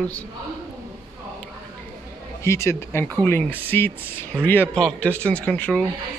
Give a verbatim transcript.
Heated and cooling seats, rear park distance control,